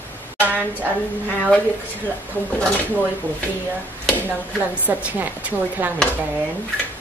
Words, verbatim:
Ban ăn hao việc thông khăn ngồi của kia nâng khăn sạch nhẹ trôi khăn mình tén